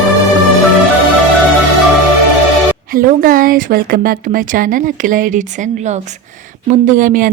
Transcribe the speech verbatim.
Hello guys, welcome back to my channel Akhila edits and vlogs. ముందుగా మీ